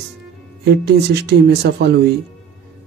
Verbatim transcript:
अठारह सौ साठ में सफल हुई।